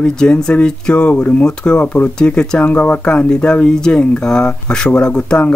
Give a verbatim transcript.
bigenze bityo buri mutwe wa politike cyangwa abakandida bigenga bashobora gutanga